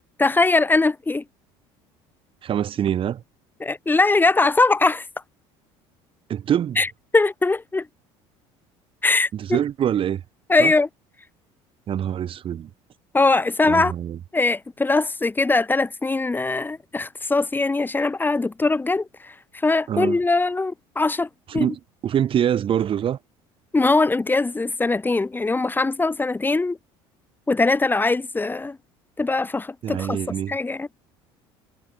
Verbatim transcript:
تخيل انا في ايه. خمس سنين ها. لا يا جدع، سبعة. الطب. انت طب ولا ايه؟ صح. ايوه. يا نهار اسود. هو يا سبعة. نهار. آه، بلس كده ثلاث سنين آه، اختصاصي يعني عشان ابقى دكتورة بجد. اه. فقول آه، عشر. وفي, وفي امتياز برضو صح؟ ما هو الامتياز سنتين، يعني هم خمسة وسنتين وثلاثة لو عايز آه، تبقى فخ... يا تتخصص عيني. حاجة يعني.